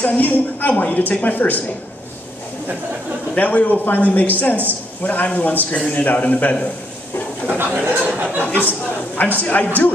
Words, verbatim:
on you, I want you to take my first name. That way it will finally make sense when I'm the one screaming it out in the bedroom. It's, I'm, I do it.